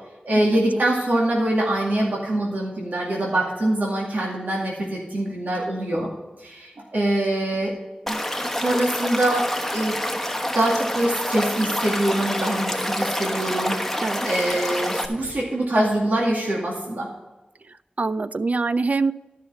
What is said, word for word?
Eee, yedikten sonra böyle aynaya bakamadığım günler ya da baktığım zaman kendimden nefret ettiğim günler oluyor. Eee, sonrasında, ııı, daha çok böyle stresli hissediyorum, daha mutsuz hissediyorum. Evet. Eee, bu sürekli bu tarz duygular yaşıyorum aslında. Anladım. Yani hem